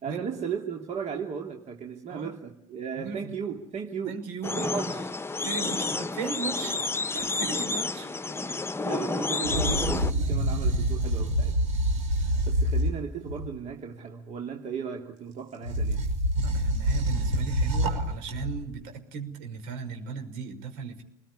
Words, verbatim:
انا لسه لسه بتفرج عليه بقول لك، فكان اسمها اه ميرفت. ثانك بيرفكت. يو ثانك يو ثانك يو فيري ماتش، فيري فيري ماتش، فيري ماتش. دي كمان عملت الدور حلو قوي بتاعتها. بس خلينا نتفق برضه ان النهايه كانت حلوه، ولا انت ايه رايك؟ كنت متوقع نهايه ثانيه؟ لا، النهايه بالنسبه لي حلوه علشان بتاكد ان فعلا البلد دي الدفع اللي فيه